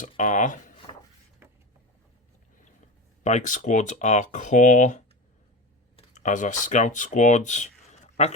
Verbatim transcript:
are bike squads are core, as are scout squads.